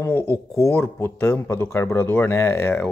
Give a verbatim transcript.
Como o corpo, tampa do carburador, né, é,